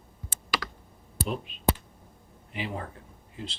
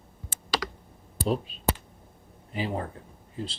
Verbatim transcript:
Oops, ain't working. Houston.